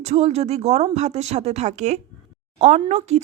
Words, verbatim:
ঝোল যদি গরম ভাতের সাথে থাকে, অন্য কিছু